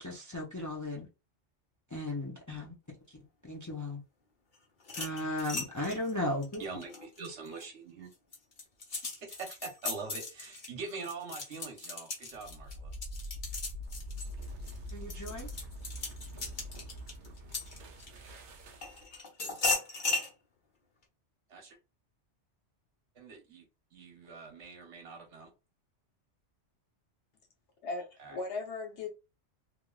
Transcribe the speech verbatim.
just soak it all in. And um, thank you. Thank you all. Um, I don't know. Y'all make me feel so mushy in here. I love it. You get me in all my feelings, y'all. Good job, Marklo. Do you, Joy? Asher? And that you, you uh, may or may not have known. Uh, right. Whatever get